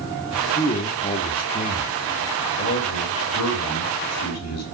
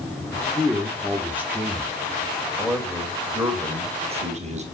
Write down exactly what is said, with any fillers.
Here, all was clean. However, Durbin, excuse me, is